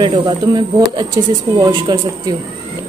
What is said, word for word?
होगा तो मैं बहुत अच्छे से इसको वॉश कर सकती हूँ।